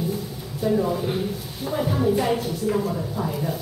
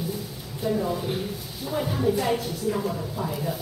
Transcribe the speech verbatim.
跟柔一，因为他们在一起是那么的快乐。